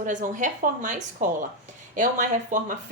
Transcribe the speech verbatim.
vão reformar a escola. É uma reforma